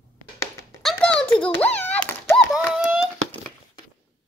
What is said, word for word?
I'm going to the lab. Bye-bye.